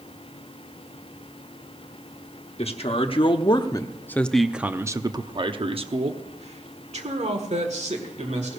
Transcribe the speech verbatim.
Discharge your old workman, says the economist of the proprietary school. Turn off that sick domestic.